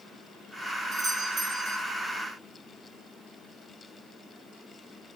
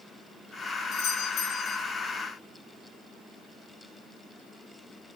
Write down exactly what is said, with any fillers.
(no speech)